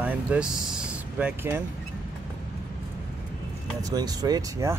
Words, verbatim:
Time this back in. That's going straight, yeah.